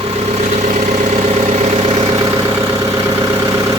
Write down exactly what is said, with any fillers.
(no speech)